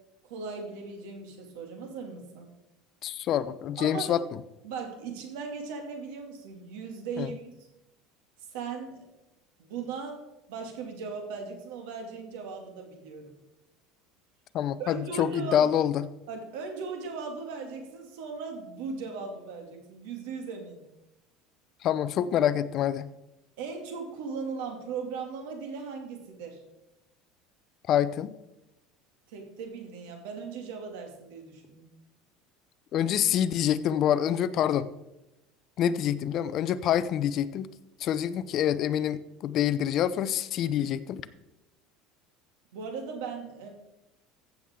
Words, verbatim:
kolay bilebileceğim bir şey soracağım. Hazır mısın? Sor bakalım. James Ama Watt mı? bak içimden geçen ne biliyor musun? Yüzde Hı. yüz. Sen buna başka bir cevap vereceksin. O vereceğin cevabı da biliyorum. Tamam. Hadi Önce o çok iddialı cevabı, oldu. bak önce o cevabı vereceksin. Sonra bu cevabı vereceksin. Yüzde yüz eminim. Tamam. Çok merak ettim hadi. En çok kullanılan programlama dili hangisidir? Python. Tekte bildin ya. Ben önce Java dersin diye düşündüm. Önce C diyecektim bu arada. Önce pardon. Ne diyecektim biliyor musun? Önce Python diyecektim. Söyleyecektim ki evet eminim bu değildir cevap. Sonra C diyecektim. Bu arada ben e,